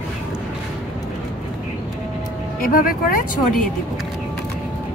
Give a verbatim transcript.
এভাবে করে ছড়িয়ে দিব।